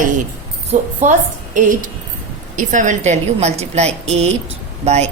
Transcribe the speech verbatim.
eight. So first eight, if I will tell you multiply eight by